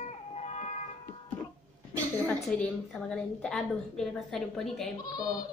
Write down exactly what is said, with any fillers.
Ve lo faccio vedere, mi stava cadendo. Ah, deve passare un po' di tempo.